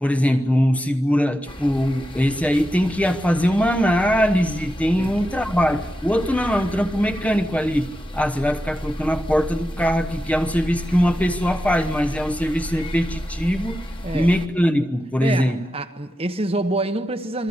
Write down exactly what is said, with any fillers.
por exemplo, um segura, tipo, esse aí tem que fazer uma análise, tem um trabalho. O outro não, é um trampo mecânico ali. Ah, você vai ficar colocando a porta do carro aqui, que é um serviço que uma pessoa faz, mas é um serviço repetitivo e É, mecânico, por é, exemplo. a- esses robôs aí não precisam